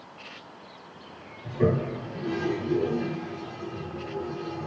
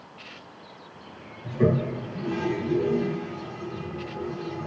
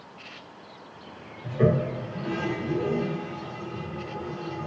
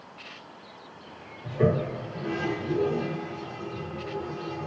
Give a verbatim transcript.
(no speech)